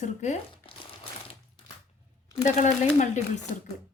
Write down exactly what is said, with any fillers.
இருக்குது. இந்த கலர்லேயும் மல்டிபிள்ஸ் இருக்குது.